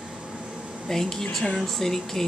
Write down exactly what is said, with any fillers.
Thank you, Charm City King.